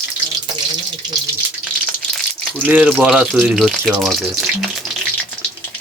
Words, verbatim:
ফুলের বড়া তৈরি হচ্ছে আমাদের।